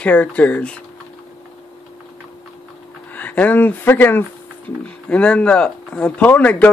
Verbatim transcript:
characters. And freaking, and then the opponent goes